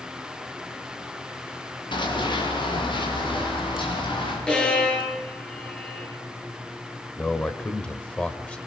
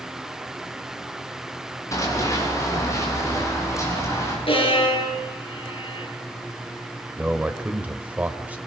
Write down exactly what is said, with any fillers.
No, I couldn't have promised